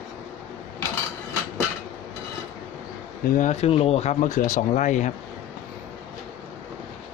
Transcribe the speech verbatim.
เนื้อครึ่งโลครับมะเขือสองไร่ครับ